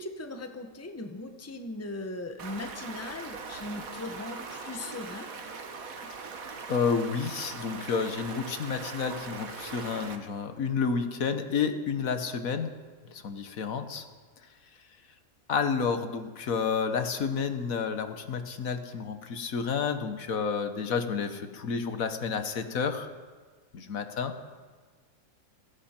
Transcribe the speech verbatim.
Tu peux me raconter une routine euh, matinale qui te rend plus serein? Heu, oui, donc heu, j'ai une routine matinale qui me rend plus serein, donc j'en une le week-end et une la semaine. Elles sont différentes. Alors donc heu, la semaine, heu, la routine matinale qui me rend plus serein, donc heu, déjà je me lève tous les jours de la semaine à sept heures du matin.